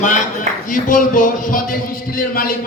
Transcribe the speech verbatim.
কি বলবো, স্বদেশ স্টিলের মালিক